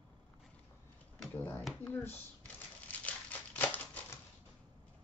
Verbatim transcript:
Gliders.